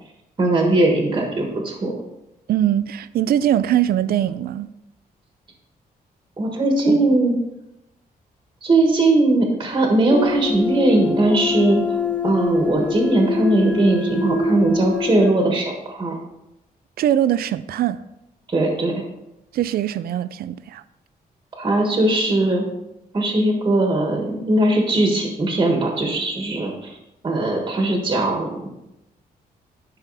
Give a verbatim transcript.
看看电影感觉不错。嗯，你最近有看什么电影吗？我最近最近没看没有看什么电影，但是，嗯，我今年看了一个电影挺好看的，叫《坠落的审判》。坠落的审判，对对，这是一个什么样的片子呀？它就是它是一个应该是剧情片吧，就是就是呃，它是讲